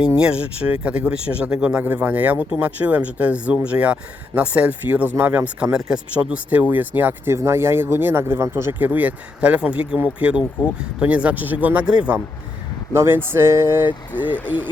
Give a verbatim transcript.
Nie życzy kategorycznie żadnego nagrywania. Ja mu tłumaczyłem, że to jest zoom, że ja na selfie rozmawiam z kamerkę z przodu, z tyłu jest nieaktywna. Ja jego nie nagrywam. To, że kieruję telefon w jego kierunku, to nie znaczy, że go nagrywam. No więc... Yy, yy,